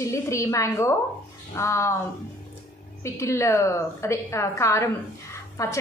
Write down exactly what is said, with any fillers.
chilli three mango pickle అదే కారం పచ్చడి